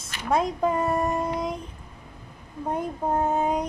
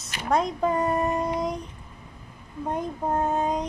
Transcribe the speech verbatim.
Bye bye. Bye bye.